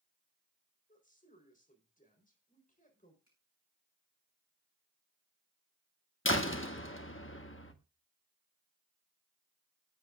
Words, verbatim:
But seriously, Dent, we can't go...